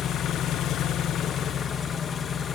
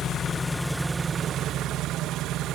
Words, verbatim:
(no speech)